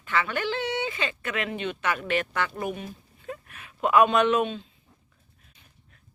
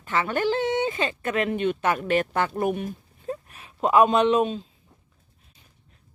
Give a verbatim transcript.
ถังเล็กๆแค่กระเด็นอยู่ตากแดดตากลมพอเอามาลง